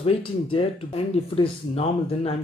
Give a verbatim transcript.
waiting there to, and if it is normal, then I'm